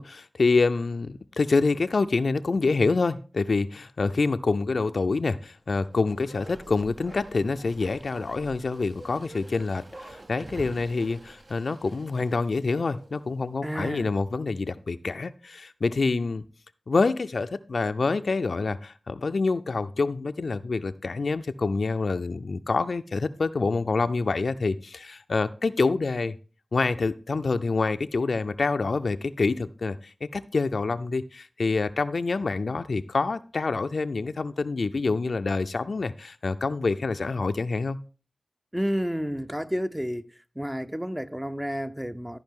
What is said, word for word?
Thì, ừm, thực sự thì cái câu chuyện này nó cũng dễ hiểu thôi, tại vì, ờ, khi mà cùng cái độ tuổi nè, ờ, cùng cái sở thích, cùng cái tính cách thì nó sẽ dễ trao đổi hơn so với việc mà có cái sự chênh lệch. Đấy, cái điều này thì, ờ, nó cũng hoàn toàn dễ hiểu thôi, nó cũng hông có phải gì À. là một vấn đề gì đặc biệt cả. Vậy thì với cái sở thích và với cái, gọi là, ờ, với cái nhu cầu chung đó chính là cái việc là cả nhóm sẽ cùng nhau là, ừm, có cái sở thích với cái bộ môn cầu lông như vậy á, thì, ờ, cái chủ đề ngoài thực thông thường thì ngoài cái chủ đề mà trao đổi về cái kỹ thuật, ờ, cái cách chơi cầu lông đi, thì, ờ, trong cái nhóm bạn đó thì có trao đổi thêm những cái thông tin gì, ví dụ như là đời sống nè, ờ, công việc hay là xã hội chẳng hạn hông? Ừm, có chứ. Thì ngoài cái vấn đề cầu lông ra thì mọi